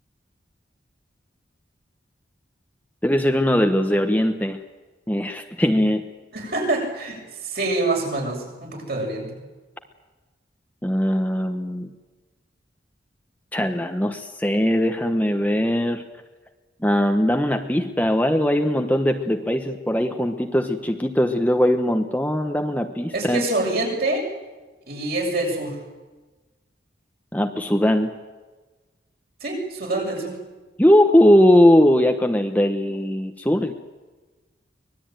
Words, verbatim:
Debe ser uno de los de Oriente. Este, Sí, más o menos. Un poquito de oriente. am, chala, no sé, déjame ver. Am, dame una pista o algo. Hay un montón de, de países por ahí juntitos y chiquitos y luego hay un montón. Dame una Es que es pista. oriente y es del sur. Ah, pues Sudán. Sí, Sudán del Sur. ¡Yujú! Ya con el del sur.